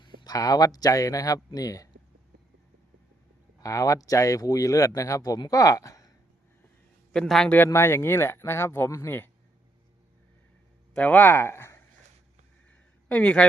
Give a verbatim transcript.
ผาวัดใจนะครับนี่ผาวัดใจภูอีเลือดนะครับผมก็เป็นทางเดินมาอย่างนี้แหละนะครับผมนี่แต่ว่าไม่มีใคร